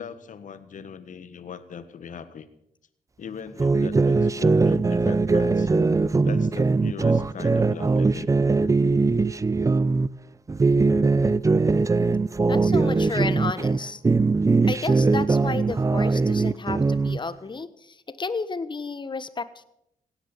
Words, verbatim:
Love someone genuinely, you want them to be happy. Even though that's not so mature and honest. I guess that's why divorce doesn't have to be ugly. It can even be respectful.